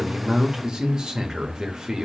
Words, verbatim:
the Mount is in the center of their field.